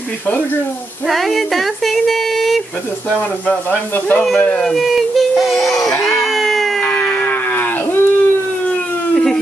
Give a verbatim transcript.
Be photographed. Are you dancing, Dave? Put this down in his mouth. I'm the thumbman.